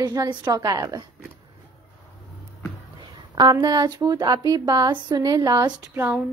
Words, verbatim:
Original stock आया हुआ है। आमना राजपूत, आपी बात सुने लास्ट ब्राउन